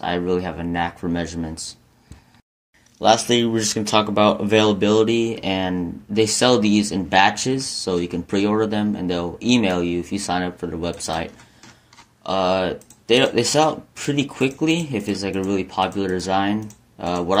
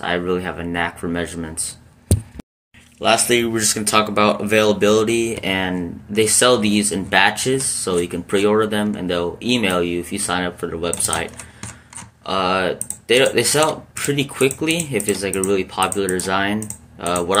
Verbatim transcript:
I really have a knack for measurements. Lastly, we're just going to talk about availability, and they sell these in batches, so you can pre-order them, and they'll email you if you sign up for their website. Uh, they they sell pretty quickly if it's like a really popular design. Uh, what